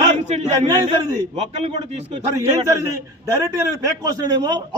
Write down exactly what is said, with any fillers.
ఒక్కళ్ళు కూడా తీసుకొచ్చి డైరెక్ట్ గా ఫేక్ వస్తున్నాడేమో.